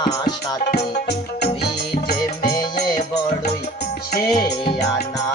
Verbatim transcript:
সাথী তুই যে মেয়ে বড়ই সে আনা